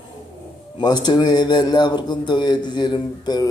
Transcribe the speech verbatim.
Master എല്ലാവർക്കും തുക എത്തിച്ചേരും.